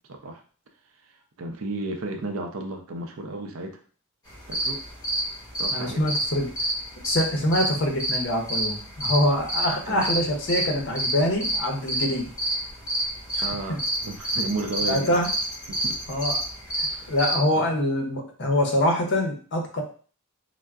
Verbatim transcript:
بصراحة. كان في فرقة ناجي عطا الله كان مشهور قوي ساعتها، فاكره؟ أنا سمعت فرق سمعت فرقة ناجي عطا الله. هو أحلى شخصية كانت عجباني عبد الجليل. اه لا اه لا هو ال... هو صراحة أتقن